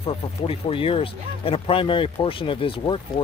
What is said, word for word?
for, for forty-four years, and a primary portion of his workforce